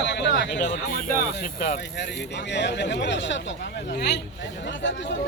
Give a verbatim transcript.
এটা শিবকার